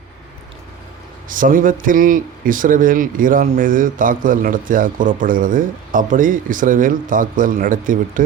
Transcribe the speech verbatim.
சமீபத்தில் Israel Iran மீது தாக்குதல் நடத்தியாக கூறப்படுகிறது. அப்படி இஸ்ரேல் தாக்குதல் நடத்திவிட்டு